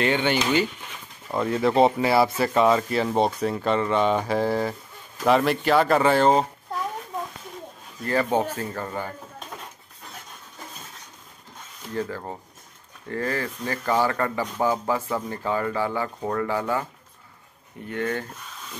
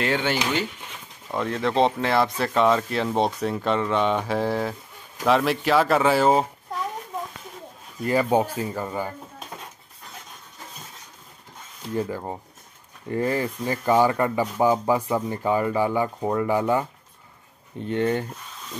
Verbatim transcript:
देर नहीं हुई। और ये देखो अपने आप से कार की अनबॉक्सिंग कर रहा है। धार्मिक क्या कर रहे हो? ये बॉक्सिंग कर रहा है। ये देखो ये इसने कार का डब्बा अब्बा सब निकाल डाला, खोल डाला। ये